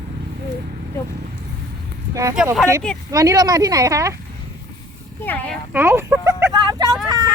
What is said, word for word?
จบจบภารกิจวันนี้เรามาที่ไหนคะที่ไหนอ่ะเอ้าฟาร์มเจ้าชาย